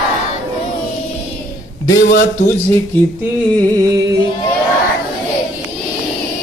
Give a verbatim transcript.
देवा तुझे किती